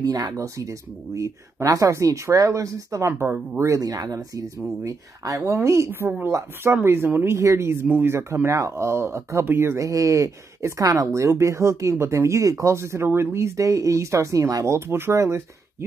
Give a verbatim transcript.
maybe not go see this movie. When I start seeing trailers and stuff, I'm really not gonna see this movie. I when we for, for some reason when we hear these movies are coming out uh, a couple years ahead, it's kind of a little bit hooking. But then when you get closer to the release date and you start seeing like multiple trailers,